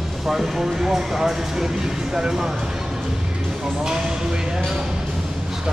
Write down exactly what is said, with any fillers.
The farther forward you walk, the harder it's going to be. Keep that in mind. Come all the way down.